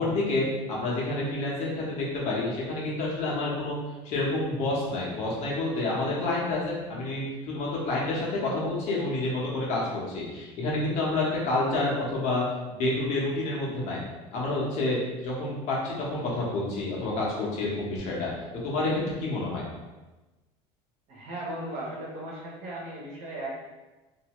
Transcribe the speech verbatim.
অপরদিকে আমরা যেখানে ফ্রিল্যান্সিং খাতে দেখতে পারি, সেখানে কিন্তু আসলে আমার কোন সেরকম বস নাই। বস নাই বলতে আমাদের ক্লায়েন্ট আছে। আমি শুধুমাত্র ক্লায়েন্টের সাথে কথা বলছি এবং নিজের মতো করে কাজ করছি। এখানে কিন্তু আমরা একটা কালচার অথবা ডে টু ডে রুটিন এর মধ্যে নাই। আমরা হচ্ছে যখন পারছি তখন কথা বলছি অথবা কাজ করছি এরকম বিষয়টা। তো তোমার এক্ষেত্রে কি মনে হয়? হ্যাঁ বন্ধু, আসলে তোমার সাথে আমি এই বিষয়ে